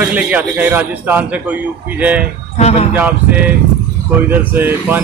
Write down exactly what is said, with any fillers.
लेके आते, कहीं राजस्थान से, कोई यूपी से, कोई पंजाब से, कोई इधर से